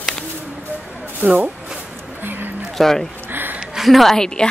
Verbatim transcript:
No? Sorry. No idea.